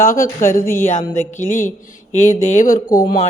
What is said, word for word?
கருதிய அந்த கிளி, ஏ தேவர் கோமாளி,